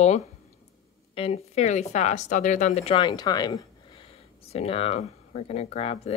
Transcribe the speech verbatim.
and fairly fast other than the drying time. So now we're gonna grab this.